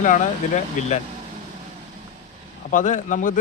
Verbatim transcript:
ാണ് ഇതിൻ്റെ വില്ലൻ. അപ്പം അത് നമുക്ക്